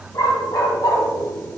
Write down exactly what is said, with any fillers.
(no speech)